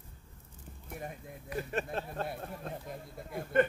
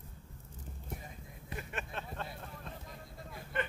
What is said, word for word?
Kira